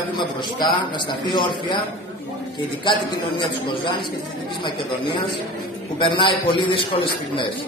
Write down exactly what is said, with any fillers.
Βήμα μπροστά, να σταθεί όρθια και ειδικά την κοινωνία της Κοζάνης και της Δυτικής Μακεδονίας που περνάει πολύ δύσκολες στιγμές.